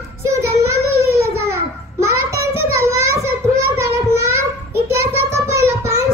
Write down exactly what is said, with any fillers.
शिवजन्माला जाणार, मराठ्यांचे जन्म शत्रूला धडकणार, इतिहासाचा पहिला पान